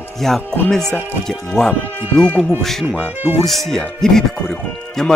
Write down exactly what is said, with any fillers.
yakomeza kujya iwabo. Ibihugu nk'Ubushinwa n'Uburusiya ntibibikoreho.